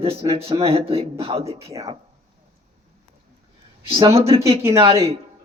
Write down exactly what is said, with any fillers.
दस मिनट समय है तो एक भाव देखें आप। समुद्र के किनारे